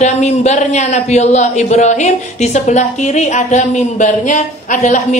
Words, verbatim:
Ada mimbarnya Nabi Allah Ibrahim, di sebelah kiri ada mimbarnya adalah mimbar